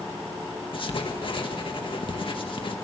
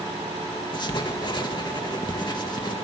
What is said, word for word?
(no speech)